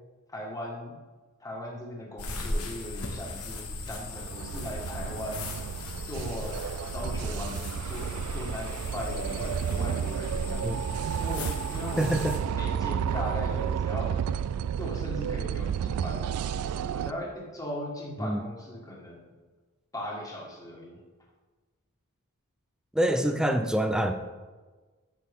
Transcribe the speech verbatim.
台湾台湾这边的工作，就有点像是当成我是来台湾做早九晚五做做那一块的外外国人一样。因为年纪大概就只要，就我甚至可以不用进办公室，我大概一周进办公室可能八个小时而已。那也是看专案。